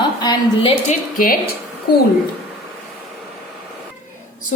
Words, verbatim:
and let it get cooled.